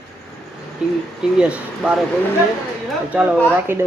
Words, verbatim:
ટીવીએસ બારે કોઈ છે. ચાલો હવે રાખી દઉં.